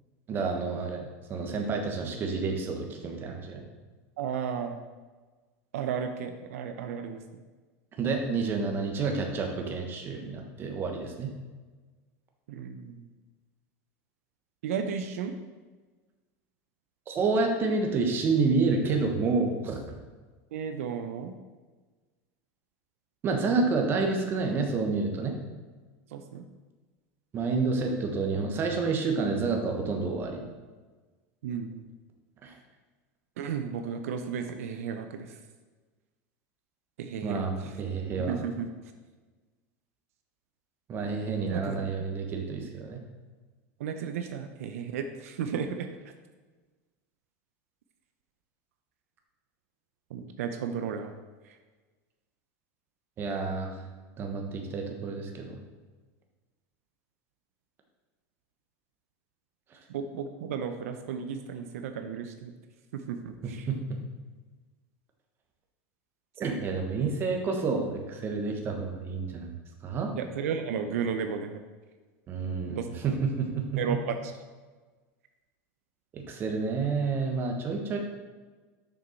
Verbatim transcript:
だからあの、あれ、その先輩たちのしくじりエピソード聞くみたいな感じで。ああ、あるある系、あれ、あるあるですね。で、にじゅうしちにちがキャッチアップ研修になって終わりですね。うん、意外と一瞬こうやって見ると一瞬に見えるけども、けども、まあ座学はだいぶ少ないね、そう見るとね。そうですね。マインドセットと日本、最初のいっしゅうかんで座学はほとんど終わり。うん。僕がクロスベース、えー、平学です。えー、平まあ、えー、平和。まあ、えー、平にならないようにできるといいですけどね。このエクセルできたえー、へー期待値コントローラー。いやー、頑張っていきたいところですけど。僕、僕ただのフラスコ握った陰性だから許してって。いや、でも陰性こそエクセルできた方がいいんじゃないですか。いや、それはあのグーのメモで。うん。メモパッチ。エクセルね、まあちょいちょい